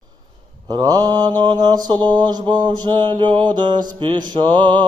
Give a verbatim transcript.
Рано на службу вже люди спішать.